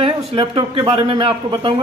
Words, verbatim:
उस लैपटॉप के बारे में मैं आपको बताऊंगा।